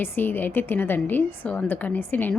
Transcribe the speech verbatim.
వేసి అయితే తినదండి. సో అందుకనేసి నేను